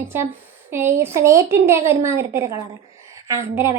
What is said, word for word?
വെച്ചാൽ ഈ സ്ലേറ്റിൻ്റെ ഒക്കെ ഒരുമാതിരത്തെ ഒരു കളറ് ആ എന്തര